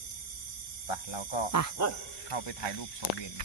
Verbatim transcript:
ไปเราก็เข้าไปถ่ายรูปสองเหรียญ